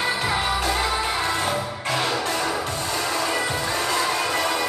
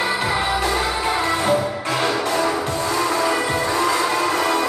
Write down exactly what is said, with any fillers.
(no speech)